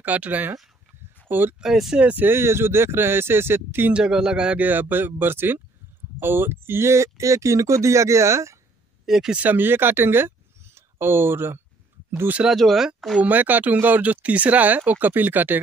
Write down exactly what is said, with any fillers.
काट रहे हैं। और ऐसे ऐसे ये जो देख रहे हैं ऐसे ऐसे तीन जगह लगाया गया है बरसीन, और ये एक इनको दिया गया है, एक हिस्सा में ये काटेंगे और दूसरा जो है वो मैं काटूंगा और जो तीसरा है वो कपिल काटेगा।